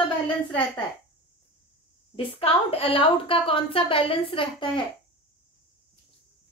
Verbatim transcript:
Balance रहता है? Discount allowed का कौन सा बैलेंस रहता है?